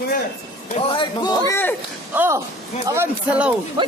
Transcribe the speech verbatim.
Okay, Pogi! Oh, avanzalo!